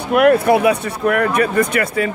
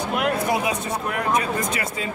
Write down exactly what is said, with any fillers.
Square. It's called Leicester Square. This just in.